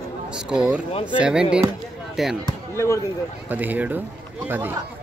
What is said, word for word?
Score seventeen ten పదిహేడు పది.